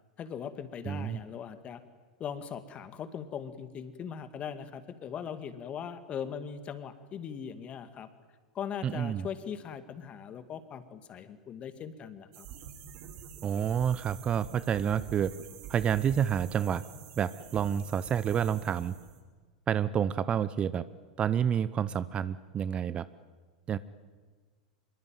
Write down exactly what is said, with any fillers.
ถ้าเกิดว่าเป็นไปได้อะเราอาจจะลองสอบถามเขาตรงๆจริงๆขึ้นมาก็ได้นะครับถ้าเกิดว่าเราเห็นแล้วว่าเอ่อมันมีจังหวะที่ดีอย่างเงี้ยอะครับก็น่าจะอืมๆ ช่วยคลี่คลายปัญหาแล้วก็ความสงสัยของคุณได้เช่นกันน่ะครับอ๋อครับก็เข้าใจแล้วก็คือพยายามที่จะหาจังหวะแบบลองสอดแทรกหรือว่าลองถามไปตรงๆครับว่าโอเคแบบตอนนี้มีความสัมพันธ์ยังไงแบบยัง